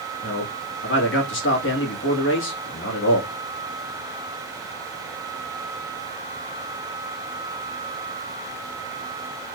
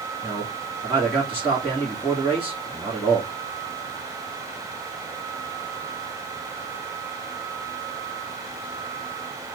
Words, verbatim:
Now, have I got to stop Andy before the race? Not at all.